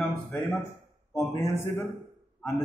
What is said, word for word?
Very much comprehensible.